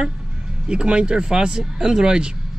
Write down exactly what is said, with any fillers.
e com uma interface Android.